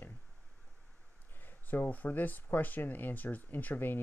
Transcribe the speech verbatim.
So for this question, the answer is intravenous